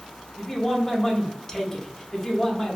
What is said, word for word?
If you want my money, take it. If you want my